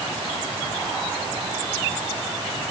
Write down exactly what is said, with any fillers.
(no speech)